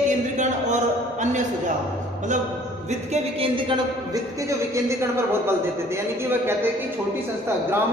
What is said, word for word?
केंद्रीकरण और अन्य सुझाव, मतलब वित्त के विकेंद्रीकरण, वित्त के जो विकेंद्रीकरण पर बहुत बल देते थे, यानी कि वह कहते हैं कि छोटी संस्था ग्राम